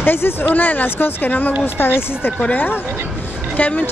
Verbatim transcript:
Esa es una de las cosas que no me gusta a veces de Corea, que hay mucha